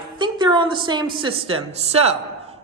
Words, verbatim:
think they're on the same system. So